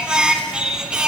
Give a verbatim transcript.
(no speech)